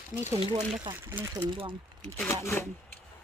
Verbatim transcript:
นี่ถุงรวมด้วยค่ะอันนี้ถุงรวมขยะรวม